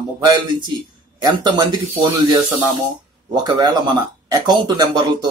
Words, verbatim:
mobile నుంచి ఎంతమందికి ఫోన్లు చేస్తున్నామో, ఒకవేళ మన అకౌంట్ నెంబర్లతో